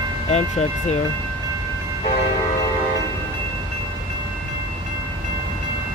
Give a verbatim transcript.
Amtrak's here.